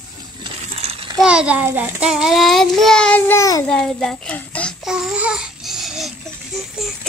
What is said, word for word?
Da da da da da da da da da.